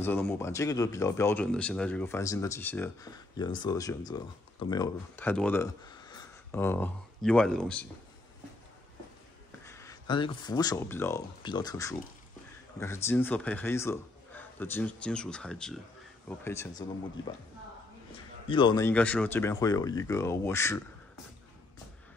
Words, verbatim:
颜色的木板，这个就比较标准的。现在这个翻新的机械颜色的选择都没有太多的呃意外的东西。它这个扶手比较比较特殊，应该是金色配黑色的金金属材质，然后配浅色的木地板。一楼呢，应该是这边会有一个卧室。